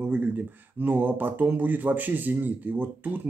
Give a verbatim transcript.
выглядим. Ну, а потом будет вообще «Зенит». И вот тут